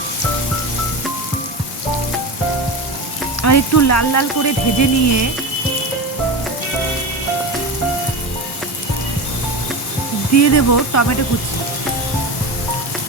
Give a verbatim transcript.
আর একটু লাল লাল করে ভেজে নিয়ে দিয়ে দেব টমেটো কুচি।